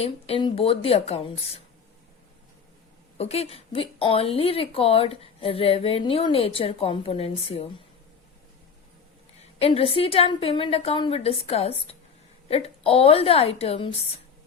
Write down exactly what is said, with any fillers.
in both the accounts. Okay, we only record revenue nature components here. In receipt and payment account, we discussed that all the items